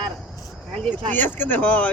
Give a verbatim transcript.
আর আজকে হয়